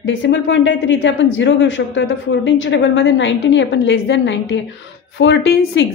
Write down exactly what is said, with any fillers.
Decimal point आहे तर इथे आपण झिरो घेऊ शकतो. आता फोर्टीनच्या टेबलमध्ये नाईन्टीन आहे पण लेस दॅन नाईन्टी आहे. Fourteen six